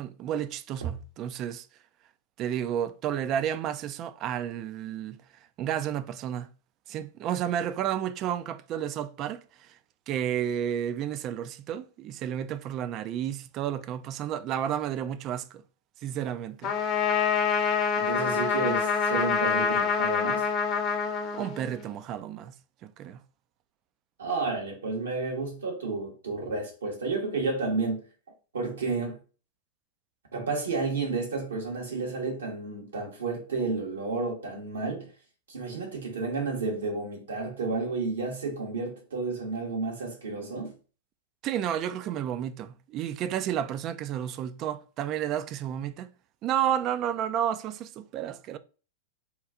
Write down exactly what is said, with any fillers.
huele chistoso. Entonces, te digo, toleraría más eso al gas de una persona. Sien- O sea, me recuerda mucho a un capítulo de South Park que viene ese olorcito y se le mete por la nariz y todo lo que va pasando. La verdad me daría mucho asco, sinceramente. Entonces, si quieres ser un perrito mojado más, un perrito mojado más, yo creo. Órale, pues me gustó tu, tu respuesta. Yo creo que yo también, porque capaz si a alguien de estas personas sí le sale tan, tan fuerte el olor o tan mal, que imagínate que te dan ganas de, de vomitarte o algo y ya se convierte todo eso en algo más asqueroso. Sí, no, yo creo que me vomito. ¿Y qué tal si la persona que se lo soltó también le das que se vomita? No, no, no, no, no, se va a hacer súper asqueroso.